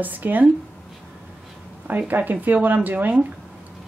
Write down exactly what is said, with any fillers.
the skin. I, I can feel what I'm doing.